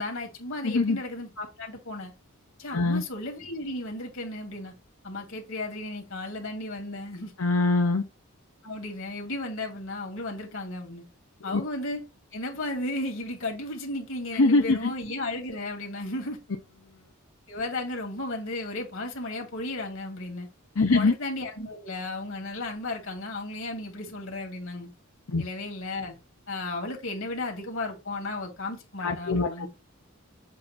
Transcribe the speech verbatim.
நான் சும்மா அது எப்படி நடக்குதுன்னு பார்க்கலான்ட்டு போனேன். ச்சே அம்மா ஆ. சொல்லவே இல்லடி நீ வந்திருக்கன்னு அப்டின்னா. அம்மாக்கே தெரியாதுடி நீ காலைல தாண்டி வந்தேன். ஆ. அப்டின்னேன். எப்படி வந்த அப்டின்னா, அவங்களும் வந்திருக்காங்க அப்டின்னு. ம். அவங்க வந்து என்னப்பா இது இப்டி கட்டி பிடிச்சுட்டு நிக்கிறீங்க ரெண்டு பேரும் ஏன் அழுகுற அப்டின்னாங்க. ம். இவ தாங்க ரொம்ப வந்து ஒரே பாச மழையா பொழியிறாங்க அப்டின்னேன். உனக்கு தாண்டி அன்பு இல்ல. அவங்க நல்லா அன்பா இருக்காங்க. அவங்கள ஏன் நீ இப்டி சொல்ற அப்டின்னாங்க. ம். இல்லவே இல்ல. அ அவளுக்கு என்ன விட அதிகமா இருக்கும். ஆனா அவ காமிச்சுக்க மாட்டா காட்டிக்க அப்டின்னாங்க. மாட்டாங்க.